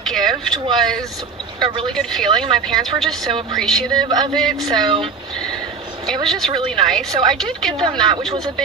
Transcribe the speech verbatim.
gift was a really good feeling. My parents were just so appreciative of it, so it was just really nice. So I did get them that, which was a big